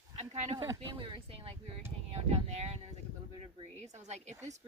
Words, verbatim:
I'm kind of hoping, we were saying like we were hanging out down there and there was like a little bit of breeze. I was like, if this